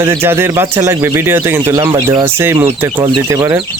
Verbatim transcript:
যাদের বাচ্চা লাগবে ভিডিওতে কিন্তু নাম্বার দেওয়া আছে, এই মুহূর্তে কল দিতে পারেন।